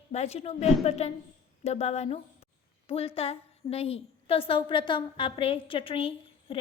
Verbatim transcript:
બાજુનું bell button દબાવવાનું ભૂલતા નહીં. તો સૌપ્રથમ આપણે ચટણી